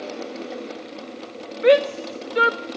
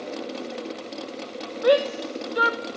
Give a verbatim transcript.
Mister